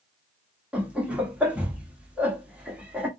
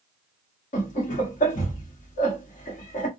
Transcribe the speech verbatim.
(no speech)